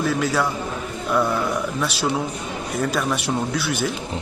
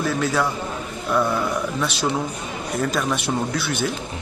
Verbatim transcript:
les médias euh, nationaux et internationaux diffusés.